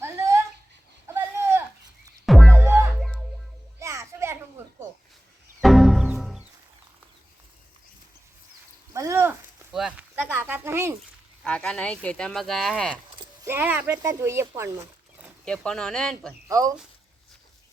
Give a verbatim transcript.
બલ્લુ બલ્લુ બલ્લુ લે આ શું બેઠો મૂર્ખો બલ્લુ વાહ તા કાકા નહીં કાકા નહીં ખેતરમાં ગયા હે લે આપણે તા જોઈએ ફોનમાં તે ફોન ઓને પણ ઓ